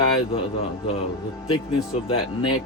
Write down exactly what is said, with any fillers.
The, the, the, the thickness of that neck